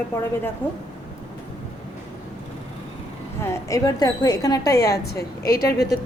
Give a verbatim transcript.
পড়াবে দেখো। হ্যাঁ এবার দেখো এখানে একটা এ আছে, এইটার ভেতর